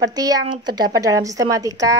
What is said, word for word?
seperti yang terdapat dalam sistematika